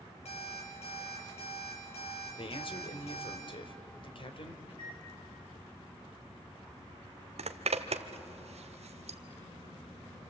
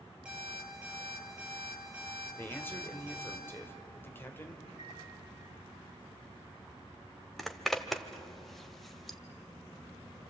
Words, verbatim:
They answered in the affirmative. The captain...